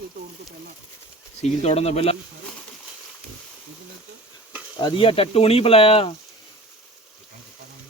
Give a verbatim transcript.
ਸੀਲ ਤੋੜਨ ਤੋਂ ਪਹਿਲਾਂ ਵਧੀਆ ਟੱਟੂ ਨਹੀਂ ਬੁਲਾਇਆ।